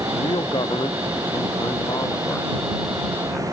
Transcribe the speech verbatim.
real government is very powerful.